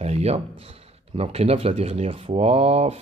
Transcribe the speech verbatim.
ها هي. كنا بقينا في لا ديغنيغ فوا